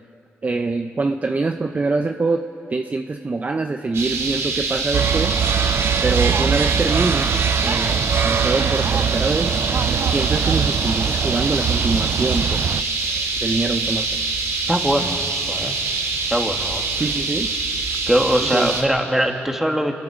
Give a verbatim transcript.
eh, cuando terminas por primera vez el juego, te sientes como ganas de seguir viendo qué pasa después, pero una vez terminas eh, el juego por tercera vez, sientes como si estuvieras jugando la continuación pues, del Nier Automata. Está bueno, está bueno. Sí, sí, sí. Que, o sea, sí. mira, mira, tú sabes lo de